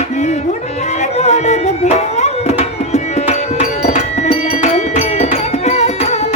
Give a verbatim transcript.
ನೋಡದ ಬೇಡ